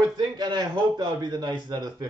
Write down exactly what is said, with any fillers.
would think, and I hope that would be the nicest out of the fifty.